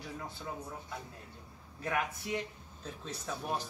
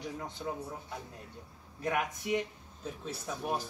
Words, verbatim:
il nostro lavoro al meglio. Grazie per questa vostra